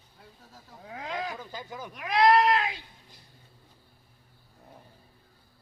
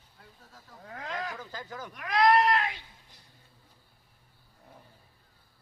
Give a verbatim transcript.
छोड़ो साइड छोड़ो